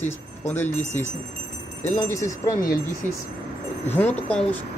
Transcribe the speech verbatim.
Quando ele disse isso, ele não disse isso para mim, ele disse isso junto com os